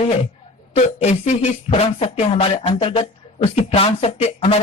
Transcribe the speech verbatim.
है, तो ऐसी ही स्फुरण शक्ति हमारे अंतर्गत, उसकी प्राण शक्ति हमारे